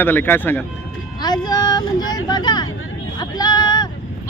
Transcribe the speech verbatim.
काय सांगा आज म्हणजे बघा आपला